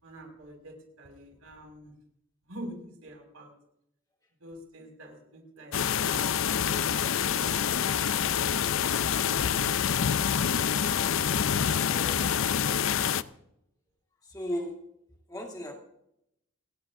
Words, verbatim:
unapologetically. Um, what would you say about those things that look like So one thing I